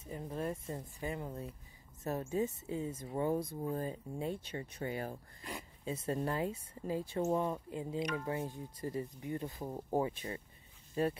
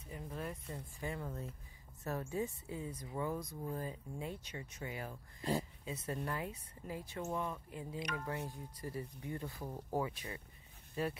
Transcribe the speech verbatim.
and blessings, family. So this is Rosewood Nature Trail. It's a nice nature walk, and then it brings you to this beautiful orchard. Look